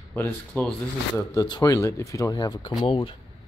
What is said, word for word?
but it's closed. This is the, the toilet if you don't have a commode.